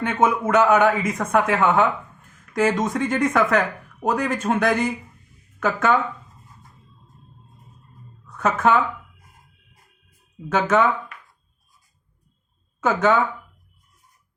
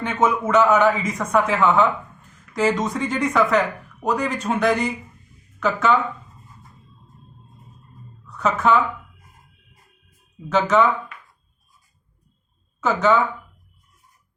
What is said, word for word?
अपने कोल ऊड़ा आड़ा ईडी सस्सा ते हाहा। तो दूसरी जिहड़ी सफ है उहदे विच हुंदा जी कक्का खखा गग्गा घग्गा